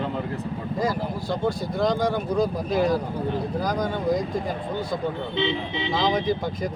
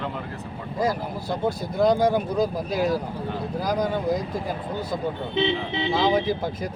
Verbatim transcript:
ನಮ್ಮ ಸಪೋರ್ಟ್ ಸಿದ್ದರಾಮಯ್ಯ ನಮ್ಮ ಗುರುದ್ ಬಂದೇ ಹೇಳಿದ್ರು ನಾವು ಸಿದ್ದರಾಮಯ್ಯ ನಮ್ಮ ವೈಯಕ್ತಿಕ ಫುಲ್ ಸಪೋರ್ಟ್ ನಾವತಿ ಪಕ್ಷ